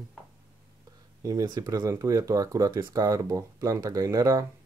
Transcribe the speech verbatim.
Mniej więcej prezentuje to akurat jest Carbo Plantagenera.